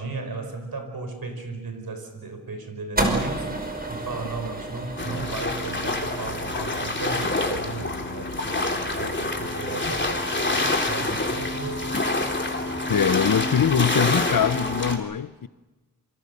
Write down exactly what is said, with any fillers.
ela sempre tapa os peitinhos deles assim, o peitinho dele assim, e fala, não, mas não, não vai. É, eu não tive muito, tinha brincado com a mamãe.